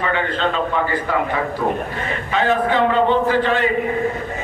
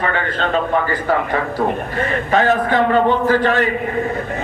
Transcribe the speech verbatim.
Federation of Pakistan থাকতো। তাই আজকে আমরা বলতে চাই